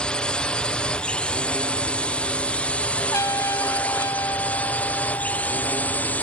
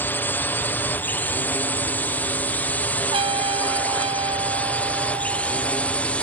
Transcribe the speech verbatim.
(no speech)